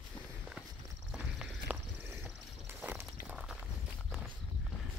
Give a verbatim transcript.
(no speech)